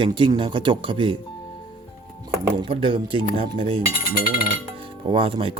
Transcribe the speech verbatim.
อย่างจริงนะกระจกครับพี่ของหลวงพ่อเดิมจริงนะครับไม่ได้โม้นะครับเพราะว่าสมัยก่อน